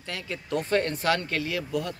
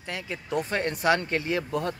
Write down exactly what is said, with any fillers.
कहते हैं कि तोहफे इंसान के लिए बहुत